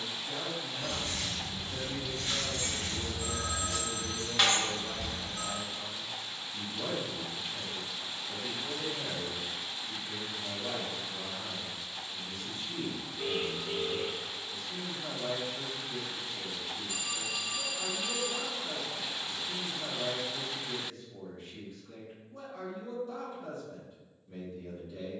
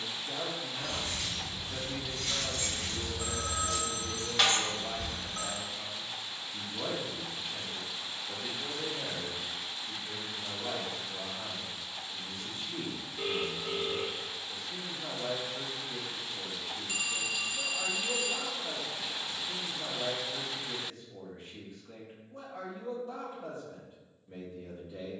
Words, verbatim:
Michelle, Mel, the video that you were gonna the, the video that you were watching on Final Fantasy, it was good. I mean, but it was an error because my wife, Johanna, and they say she, sorry, okay. As soon as my wife heard the disorder, she exclaimed, "What are you about, husband?" As soon as my wife heard the disorder, she exclaimed, "What are you about, husband?" Made the other day.